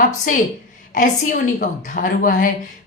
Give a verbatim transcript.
आपसे ऐसी योनि का उद्धार हुआ है,